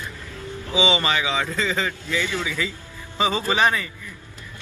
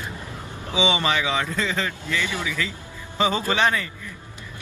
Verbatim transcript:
Oh my God यही टूट गई, वो खुला नहीं।